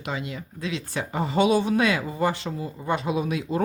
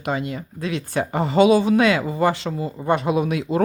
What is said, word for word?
Дивіться, головне в вашому, ваш головний урок